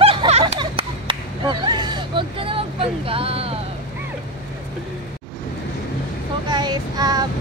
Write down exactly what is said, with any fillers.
Huwag ka na magpanggap. So guys, um,